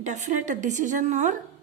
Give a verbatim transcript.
definite decision or